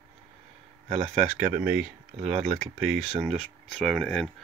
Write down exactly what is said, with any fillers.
L F S gave it me, I had a little piece and just thrown it in.